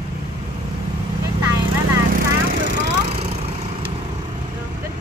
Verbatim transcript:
Cái tài nó là sáu mươi mốt.